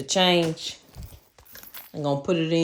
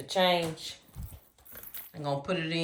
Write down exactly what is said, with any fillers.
change. I'm going to put it in.